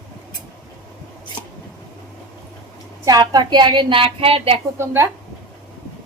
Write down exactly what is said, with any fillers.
চাটাকে আগে না খায় দেখো তোমরা